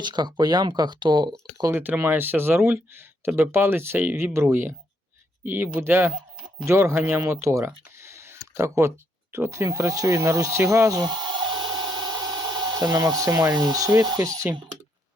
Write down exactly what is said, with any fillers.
по ямках, то коли тримаєшся за руль, тебе палець цей вібрує. І буде дьоргання мотора. Так от, тут він працює на ручці газу. Це на максимальній швидкості.